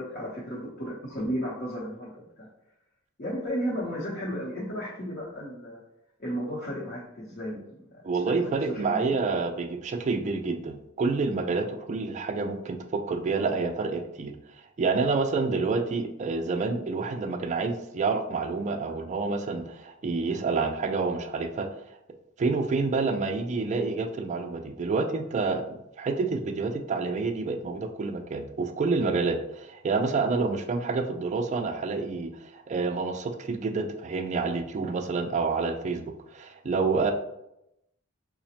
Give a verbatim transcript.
على فكره الدكتور سلمين اعتذر النهارده وبتاع. يعني متهيألي هي مميزات حلوه قوي. انت بقى احكي لي بقى ال- الموضوع فارق معاك ازاي في والله شغلك فارق السوشيال ميديا؟ معايا بج- بشكل كبير جدا. كل المجالات وكل حاجة ممكن تفكر بيها، لا هي فرق كتير. يعني أنا مثلا دلوقتي آه، زمان الواحد لما كان عايز يعرف معلومة أو إن هو مثلا يسأل عن حاجة هو مش عارفها، فين وفين بقى لما يجي يلاقي إجابة المعلومة دي. دلوقتي أنت في حتة الفيديوهات التعليمية دي بقت موجودة في كل مكان وفي كل المجالات. يعني مثلا أنا لو مش فاهم حاجة في الدراسة أنا هلاقي آه، منصات كتير جدا تفهمني على اليوتيوب مثلا أو على الفيسبوك. لو